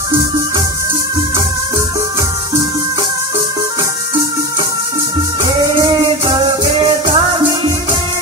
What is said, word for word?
(no speech)